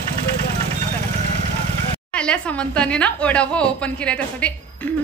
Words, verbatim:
आल्या समंताने ना वडापाव ओपन केलाय त्यासाठी